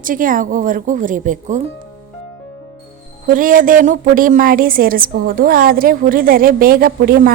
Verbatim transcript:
ಹೆಚ್ಚಿಗೆ ಆಗೋವರೆಗೂ ಹುರಿಬೇಕು. ಹುರಿಯದೇನು ಪುಡಿ ಮಾಡಿ ಸೇರಿಸಬಹುದು, ಆದರೆ ಹುರಿದರೆ ಬೇಗ ಪುಡಿ